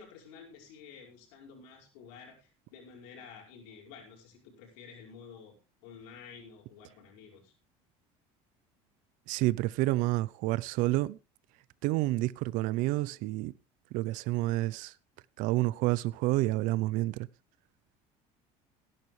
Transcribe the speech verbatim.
lo personal me sigue gustando más jugar de manera individual. No sé si tú prefieres el modo online o jugar con amigos. Sí, prefiero más jugar solo. Tengo un Discord con amigos y lo que hacemos es cada uno juega su juego y hablamos mientras.